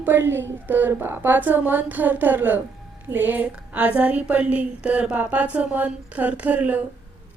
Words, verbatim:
पडली तर बापाचं मन थरथरलं. लेक आजारी पडली तर बापाचं मन थरथरलं.